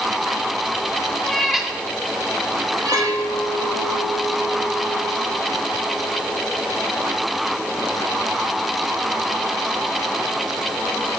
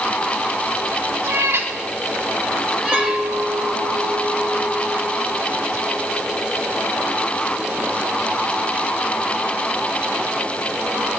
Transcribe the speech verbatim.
(no speech)